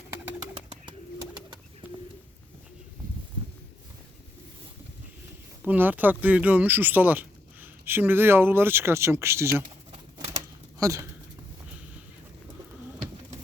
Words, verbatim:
Bunlar taklaya dönmüş ustalar. Şimdi de yavruları çıkartacağım, kışlayacağım. Hadi.